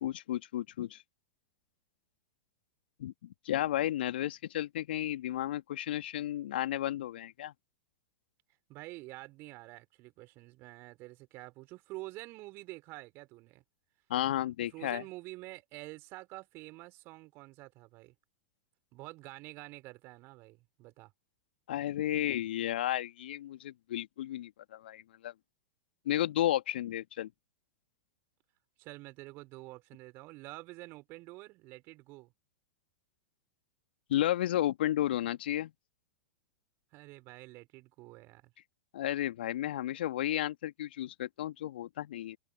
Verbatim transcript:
पूछ पूछ पूछ पूछ। क्या भाई, नर्वस के चलते कहीं दिमाग में क्वेश्चन वोश्चन आने बंद हो गए हैं क्या? भाई याद नहीं आ रहा एक्चुअली क्वेश्चंस। मैं तेरे से क्या पूछूं? फ्रोजन मूवी देखा है क्या तूने? हाँ हाँ, देखा फ्रोजन है। मूवी में एल्सा का फेमस सॉन्ग कौन सा था भाई? बहुत गाने गाने करता है ना भाई, बता। अरे यार, ये मुझे बिल्कुल भी नहीं पता भाई। मतलब मेरे को दो ऑप्शन दे चल। चल मैं तेरे को दो ऑप्शन देता हूँ। Love is an open door, let it go. Love is a open door होना चाहिए। अरे भाई लेट इट गो है यार। अरे भाई, मैं हमेशा वही आंसर क्यों चूज करता हूँ जो होता नहीं है।